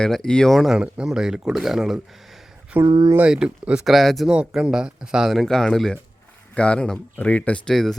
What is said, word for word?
ഈ ഓണാണ് നമ്മുടെ കയ്യിൽ കൊടുക്കാനുള്ളത്. ഫുള്ളായിട്ട് സ്ക്രാച്ച് നോക്കണ്ട, സാധനം കാണില്ല. കാരണം റീടെസ്റ്റ് ചെയ്ത്